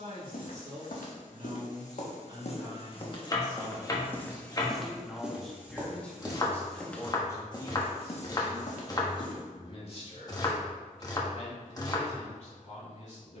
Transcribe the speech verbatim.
provides self-known, undying insight into technology. Fairness remains important to leaders and to ministers. And presenting, just caught me